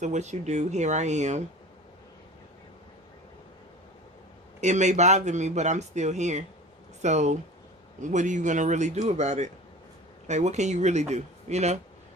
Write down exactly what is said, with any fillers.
So what you do, here I am. It may bother me, but I'm still here. So what are you going to really do about it? Like, what can you really do? You know?